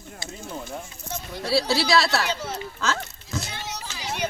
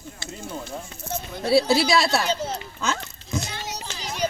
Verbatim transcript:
три ноль, а? Ребята, а?